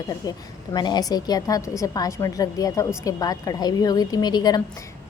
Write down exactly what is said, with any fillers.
करके। तो मैंने ऐसे किया था, तो इसे पाँच मिनट रख दिया था। उसके बाद कढ़ाई भी हो गई थी मेरी गर्म।